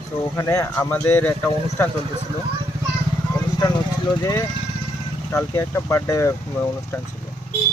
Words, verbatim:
তো ওখানে আমাদের একটা অনুষ্ঠান চলতেছিল। অনুষ্ঠান হচ্ছিল যে কালকে একটা বার্থডে অনুষ্ঠান ছিল।